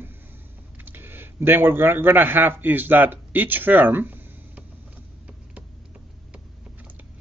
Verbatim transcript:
then what we're going to have is that each firm